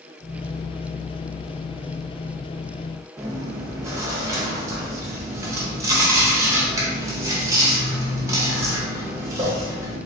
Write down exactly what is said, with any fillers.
(no speech)